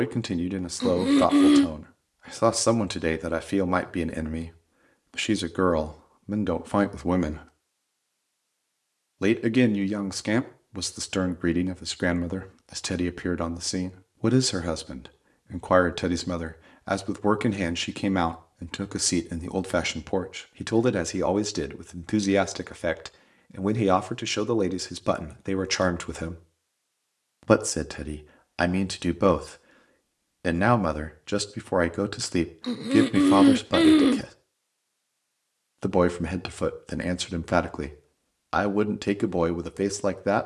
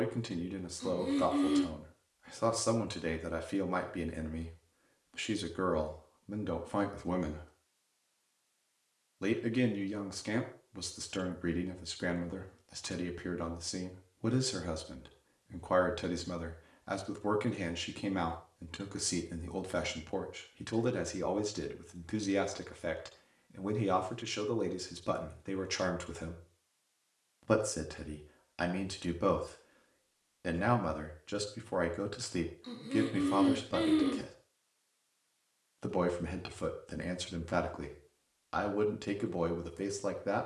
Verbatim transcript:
He continued in a slow, thoughtful tone. I saw someone today that I feel might be an enemy. She's a girl. Men don't fight with women. Late again, you young scamp, was the stern greeting of his grandmother as Teddy appeared on the scene. What is her husband? Inquired Teddy's mother, as with work in hand she came out and took a seat in the old-fashioned porch. He told it as he always did, with enthusiastic effect, and when he offered to show the ladies his button, they were charmed with him. But, said Teddy, I mean to do both. And now, mother, just before I go to sleep, give me father's button to kiss. The boy from head to foot then answered emphatically, I wouldn't take a boy with a face like that